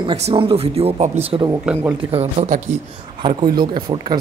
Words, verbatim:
maximum तो video publish कर वो क्लाइम क्वालिटी का करता हूँ ताकि हर कोई लोग एफोर्ड कर